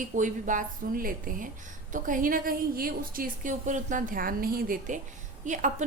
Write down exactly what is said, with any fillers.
कोई भी बात सुन लेते हैं तो कहीं ना कहीं ये उस चीज़ के ऊपर उतना ध्यान नहीं देते, ये अपने